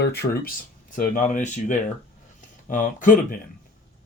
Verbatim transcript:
their troops, so not an issue there. Um, could have been.